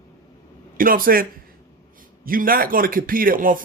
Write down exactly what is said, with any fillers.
You know what I'm saying? You're not going to compete at one